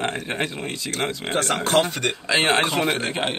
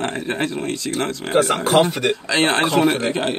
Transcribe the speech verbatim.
I just, I just want to eat chicken nuggets, man. Because I'm confident. I, you know, I just want to. I,